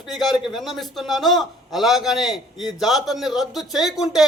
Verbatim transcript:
SP గారికి విన్నమిస్తున్నాను. అలాగనే ఈ జాతరని రద్దు చేయకుంటే